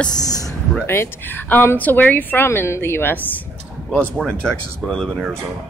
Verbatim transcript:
Correct. Right? Um, so where are you from in the U S? Well, I was born in Texas, but I live in Arizona.